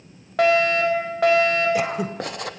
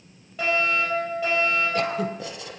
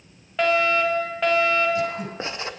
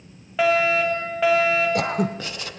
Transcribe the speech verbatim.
(no speech)